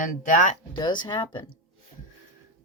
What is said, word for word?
And that does happen.